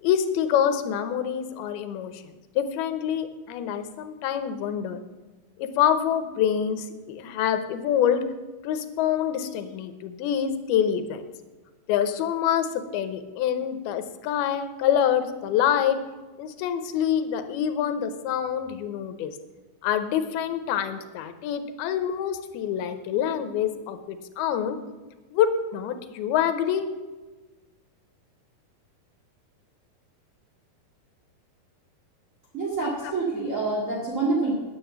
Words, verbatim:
Each triggers memories or emotions differently, and I sometimes wonder if our brains have evolved to respond distinctly to these daily events. There's so much subtlety in the sky, colors, the light, instantly, the even the sound you notice are different times that it almost feel like a language of its own. Would not you agree? Yes, absolutely. Uh, that's wonderful